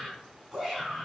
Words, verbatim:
(no speech)